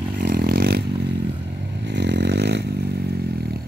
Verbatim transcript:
(no speech)